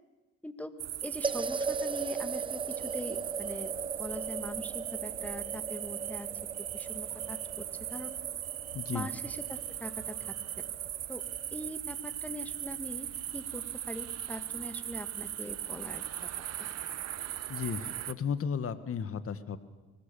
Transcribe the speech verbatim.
কিন্তু এই যে সমস্যাটা নিয়ে আমি আসলে কিছুতেই মানে বলা যায় মানসিকভাবে একটা চাপের মধ্যে আছি। একটু বিষণ্ণতা কাজ করছে। কারণ জি। মাস শেষে তো আসলে টাকাটা থাকছে না। তো এই ব্যাপারটা নিয়ে আসলে আমি কি করতে পারি? তার জন্য আসলে আপনাকে বলা আরকি ব্যাপারটা। জি, প্রথমত হলো আপনি হতাশ হব